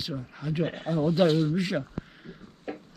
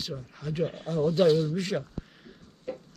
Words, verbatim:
是吧？还就啊，我这有不是。